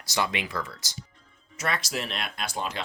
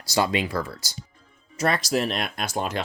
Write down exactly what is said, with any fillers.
Stop being perverts. Drax then asked Latios